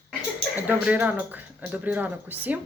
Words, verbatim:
Добрий ранок, добрий ранок усім.